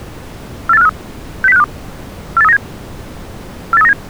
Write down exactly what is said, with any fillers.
(no speech)